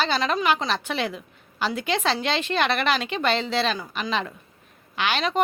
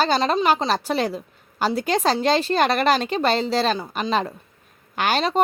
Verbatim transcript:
అనడం నాకు నచ్చలేదు, అందుకే సంజాయిషి అడగడానికి బయలుదేరాను అన్నాడు. ఆయన